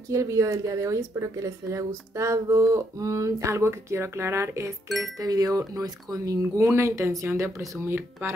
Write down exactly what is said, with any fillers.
Aquí el video del día de hoy, espero que les haya gustado. Mm, algo que quiero aclarar es que este video no es con ninguna intención de presumir para